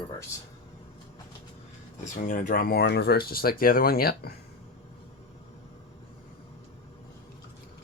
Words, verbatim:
reverse. This one going to draw more in reverse just like the other one? Yep.